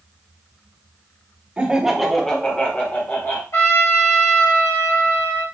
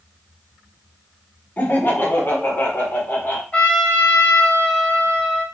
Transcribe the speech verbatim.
(no speech)